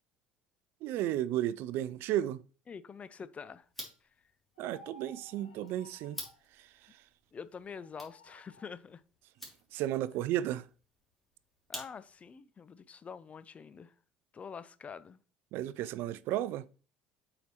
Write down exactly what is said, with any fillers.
E aí, guri, tudo bem contigo? E aí, como é que você tá? Ah, eu tô bem sim, tô bem sim. Eu tô meio exausto. Semana corrida? Ah, sim, eu vou ter que estudar um monte ainda. Tô lascado. Mas o quê? Semana de prova?